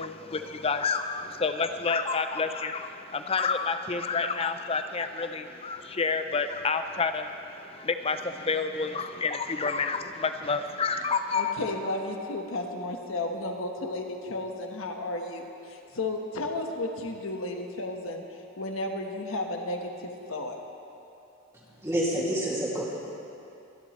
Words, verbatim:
with you guys. So much love. God bless you. I'm kind of with my kids right now, so I can't really share, but I'll try to make myself available in a few more minutes. Much love. Okay, love you too, Pastor Marcel. We're going to go to Lady Chosen. How are you? So tell us what you do, Lady Chosen, whenever you have a negative thought. Listen, this is a good one.